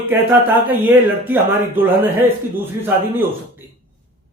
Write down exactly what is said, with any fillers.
कहता था कि ये लड़की हमारी दुल्हन है, इसकी दूसरी शादी नहीं हो सकती।